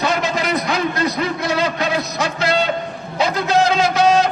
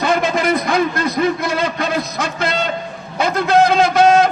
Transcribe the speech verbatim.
কর্মচারী শান্তি শৃঙ্খলা রক্ষার সাথে অতীতের মতো